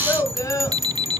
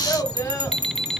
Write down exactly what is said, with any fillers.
Go, girl.